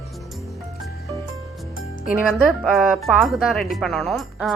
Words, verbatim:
இனி வந்து பாகு தான் ரெடி பண்ணணும்.